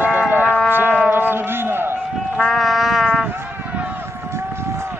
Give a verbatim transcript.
Ciao Rosolina!